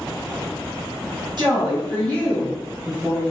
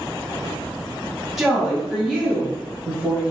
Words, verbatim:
Jolly for you. Before